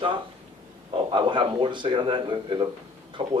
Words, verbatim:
stop. Oh, I will have more to say on that in a, in a couple of